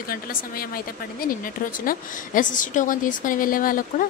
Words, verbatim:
గంటల సమయం అయితే పడింది. నిన్నటి రోజున ఎస్ఎస్టీ టోకెన్ తీసుకొని వెళ్ళే వాళ్ళకు కూడా